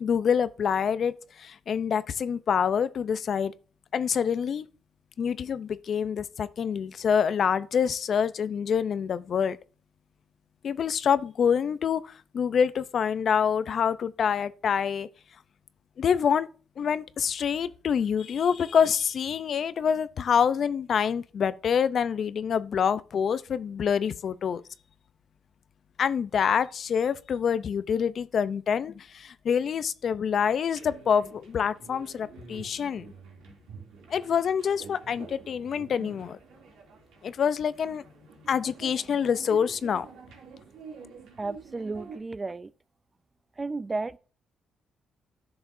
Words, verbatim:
Google applied its indexing power to the site, and suddenly YouTube became the second ser- largest search engine in the world. People stopped going to Google to find out how to tie a tie. They want went straight to YouTube because seeing it was a thousand times better than reading a blog post with blurry photos. And that shift toward utility content really stabilized the perf- platform's reputation. It wasn't just for entertainment anymore, it was like an educational resource now. Absolutely right. And that